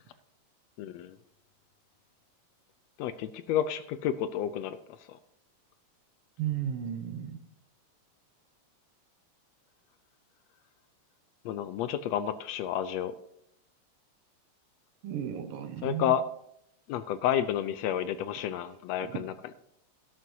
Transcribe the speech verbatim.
うん。だから結局学食食うこと多くなるからさ。うん。まあなんかもうちょっと頑張ってほしいわ、味を。そうだね。それか、なんか外部の店を入れてほしいな、大学の中に。